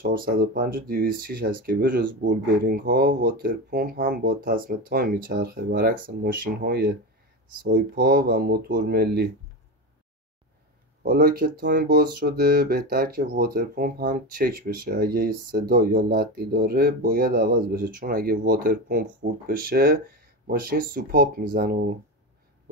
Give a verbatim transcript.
چهارصد و پنج و دویست و شش هست که به جز بول برینگ ها واتر پمپ هم با تصم تایم میچرخه، برعکس ماشین های سایپا و موتور ملی. حالا که تایم باز شده بهتر که واتر پمپ هم چک بشه. اگه صدا یا لقی داره باید عوض بشه، چون اگه واتر پمپ خورد بشه ماشین سوپاپ میزنه و